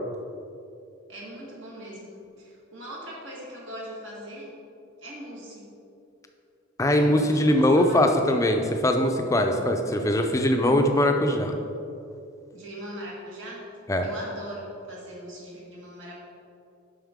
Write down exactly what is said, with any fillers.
É muito bom mesmo. Uma outra coisa que eu gosto de fazer é mousse. Ah, e mousse de limão eu faço também. Você faz mousse quais? Quais que você já fez? Eu já fiz de limão ou de maracujá. De limão e maracujá, eu É. adoro fazer mousse de limão e maracujá.